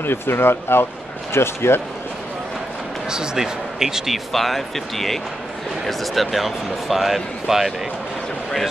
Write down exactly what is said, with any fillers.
if they're not out just yet. This is the H D five fifty-eight. Here's the step down from the five five eight.